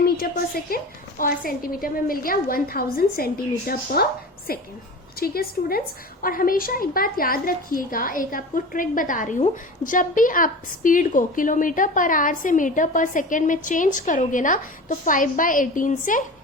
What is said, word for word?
Metre पर second और centimetre में मिल गया वन थाउजेंड सेंटीमीटर पर सेकेंड। ठीक है स्टूडेंट्स, और हमेशा एक बात याद रखिएगा, एक आपको ट्रिक बता रही हूँ, जब भी आप स्पीड को किलोमीटर पर आवर से मीटर पर सेकेंड में चेंज करोगे ना तो फाइव बाई एटीन से